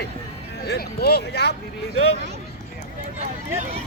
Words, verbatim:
เล่นโบขยับดึง